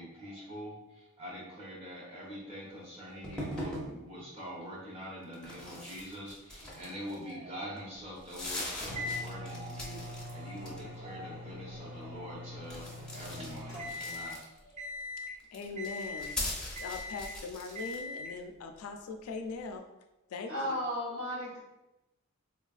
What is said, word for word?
peaceful. I declare that everything concerning you will, will start working out in the name of Jesus, and it will be God Himself that will put His word into you, and He will declare the goodness of the Lord to everyone. Amen. Amen. Uh, Pastor Marlene and then Apostle K. Nell. Thank you. Oh, Monica.